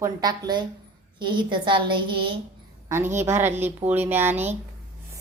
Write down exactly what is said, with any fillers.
पण टाकलं. हे इथं चाललं हे आणि ही भरली पोळी मी आणि